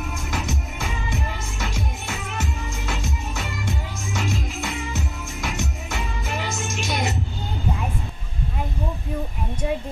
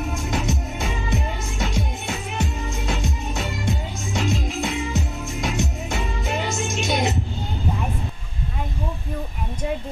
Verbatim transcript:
Guys, I hope you enjoyed this.